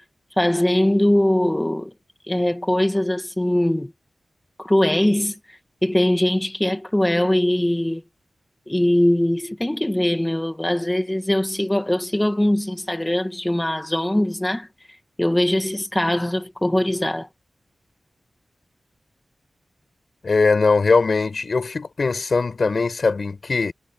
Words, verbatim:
fazendo é, coisas assim cruéis, e tem gente que é cruel e, e você tem que ver, meu, às vezes eu sigo, eu sigo alguns Instagrams de umas O N Gs, né? Eu vejo esses casos, eu fico horrorizada. É, não, realmente. Eu fico pensando também, sabe em quê?